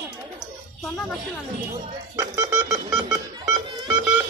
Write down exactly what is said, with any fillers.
sondan başlayalım.